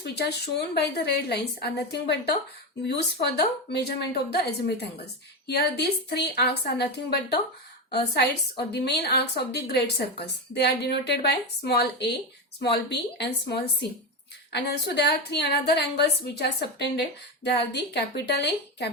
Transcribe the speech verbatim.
which are shown by the red lines are nothing but the used for the measurement of the azimuth angles. Here these three arcs are nothing but the uh, sides or the main arcs of the great circles. They are denoted by small a, small b and small c. And also there are three another angles which are subtended. They are the capital A, capital